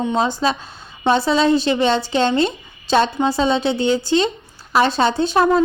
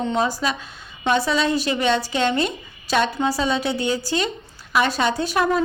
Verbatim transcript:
মশলা মশলা হিসেবে আজকে আমি চাট মশলাটা দিয়েছি আর সাথে সামান্য